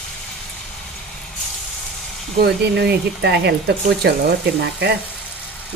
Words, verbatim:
ಗೋಧಿನೂ ಹಿತ ಹೆಲ್ತಕ್ಕೂ ಚಲೋ ತಿನ್ನಾಕ.